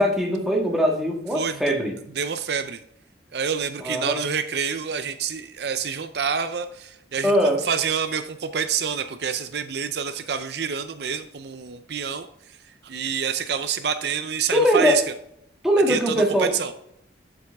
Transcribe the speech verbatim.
aqui, não foi? No Brasil, uma foi, febre. Deu uma febre. Aí eu lembro que ah. na hora do recreio a gente se, é, se juntava e a gente ah. fazia meio com competição, né? Porque essas Beyblades, elas ficavam girando mesmo, como um peão, e elas ficavam se batendo e saindo faísca. Tu lembra que o pessoal... competição.